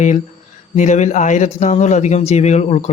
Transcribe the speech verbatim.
നിലവിൽ ആയിരത്തി നാനൂറിലധികം ജീവികൾ ഉൾക്കൊള്ളുന്നു.